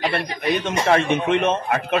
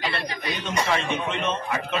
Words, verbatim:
Adan ayun tong charging fuel lo article